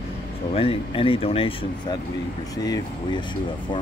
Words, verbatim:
So any, any donations that we receive, we issue a form